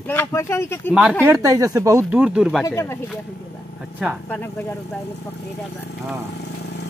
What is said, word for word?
Market त जैसे बहुत दूर दूर बाटे। अच्छा,